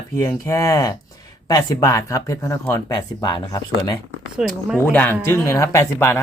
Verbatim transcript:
เพียงแค่แปดสิบบาทครับเพชรพระนครแปดสิบบาทนะครับสวยไหมสวยมากๆหูด่างจึ้งเลยนะครับแปดสิบบาทนะ